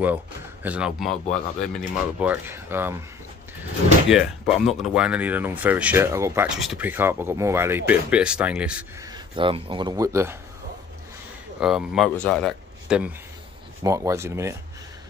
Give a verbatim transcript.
Well, there's an old motorbike up there, mini motorbike. Um, yeah, but I'm not going to weigh any of the non-ferrous yet. I've got batteries to pick up. I've got more alley, bit bit of stainless. Um, I'm going to whip the um, motors out of that them microwaves in a minute.